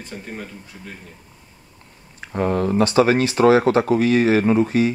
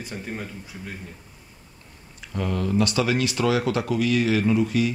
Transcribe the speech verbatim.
centimetrů přibližně. Nastavení stroje jako takový je jednoduchý.